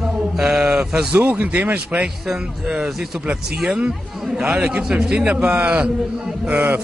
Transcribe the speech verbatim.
Äh, versuchen dementsprechend äh, sich zu platzieren. Ja, da gibt es bestimmt ein paar äh,